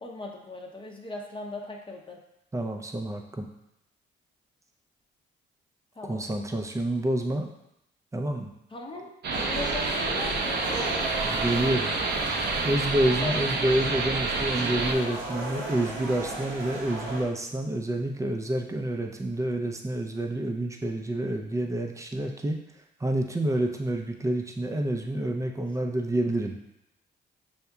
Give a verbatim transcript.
Olmadı bu arada. Özgür Aslan'da takıldı. Tamam, son hakkım. Tamam. Konsantrasyonumu bozma. Tamam mı? Tamam. Geliyor. Özbeyaz'ın Özbeyaz Ödemişli Engelli Öğretmeni Özgür Aslan ile Özgür Aslan özellikle özerk ön öğretimde öylesine özverili, övünç verici ve övgüye değer kişiler ki hani tüm öğretim örgütleri içinde en özgün örnek onlardır diyebilirim.